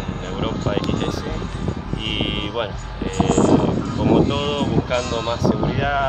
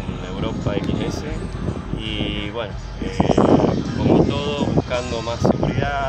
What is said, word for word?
en Europa equis ese y bueno, eh, como todo buscando más seguridad.